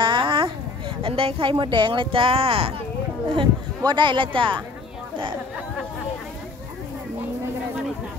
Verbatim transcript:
อันได้ไข่มดแดงละจ้าบ่ได้ละจ้า